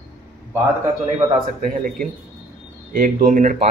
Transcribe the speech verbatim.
बाद का तो नहीं बता सकते हैं, लेकिन एक दो मिनट